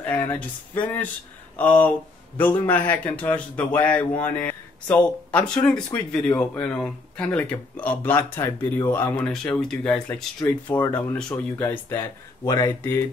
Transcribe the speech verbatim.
and I just finished uh, building my Hackintosh the way I want it. So I'm shooting this quick video, you know, kind of like a, a blog type video. I want to share with you guys like straightforward. I want to show you guys that what I did.